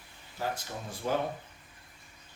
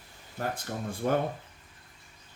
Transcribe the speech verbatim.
That's gone as well.